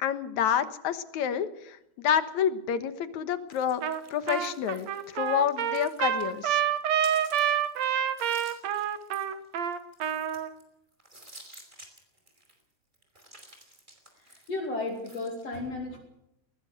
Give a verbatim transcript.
and that's a skill that will benefit to the pro- professional throughout their careers. You're right, because time management